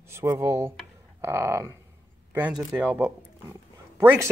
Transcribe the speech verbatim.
swivel, um, bends at the elbow, brakes